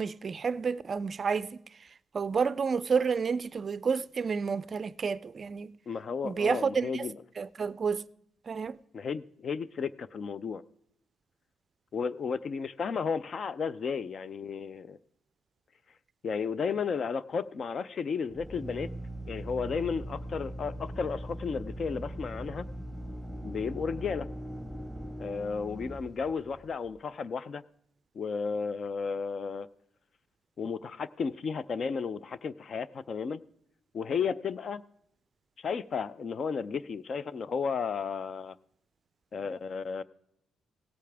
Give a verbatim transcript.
مش بيحبك او مش عايزك، هو برضه مصر ان انتي تبقي جزء من ممتلكاته يعني، ما هو اه بياخد ما هي دي الناس بقى، ك- كجزء. فاهم؟ ما هي هي دي التركه في الموضوع. و- وتبقي مش فاهمه هو محقق ده ازاي يعني. يعني ودايما العلاقات ما اعرفش ليه بالذات البنات، يعني هو دايما اكتر اكتر الاشخاص النرجسيه اللي بسمع عنها بيبقوا رجاله. آه، وبيبقى متجوز واحده او مصاحب واحده و ومتحكم فيها تماما ومتحكم في حياتها تماما، وهي بتبقى شايفه ان هو نرجسي وشايفه ان هو آه،